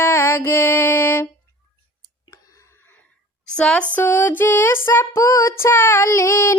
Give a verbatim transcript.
लागे। ससुर जी से पूछली